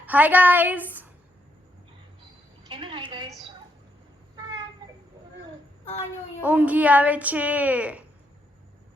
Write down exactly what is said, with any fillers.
Hi guys. Hi guys. ઊંઘી આવે છે.